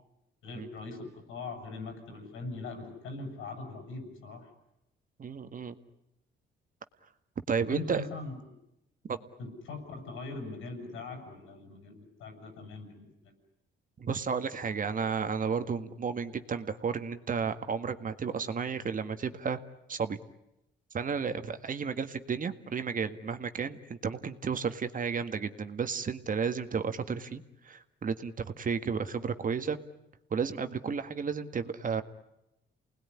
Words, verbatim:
غير رئيس القطاع، غير المكتب الفني، لا بتتكلم في عدد رهيب بصراحة. مم. مم. طيب طب انت انت مثلا بتفكر تغير المجال بتاعك، ولا المجال بتاعك ده تمام بالنسبة لك؟ بص هقول لك حاجه، انا انا برضو مؤمن جدا بحوار ان انت عمرك ما هتبقى صنايعي غير لما تبقى صبي. فانا ل- في اي مجال في الدنيا، اي مجال مهما كان انت ممكن توصل فيه لحاجه جامده جدا، بس انت لازم تبقى شاطر فيه، ولازم تاخد فيه كب- خبره كويسه، ولازم قبل كل حاجه لازم تبقى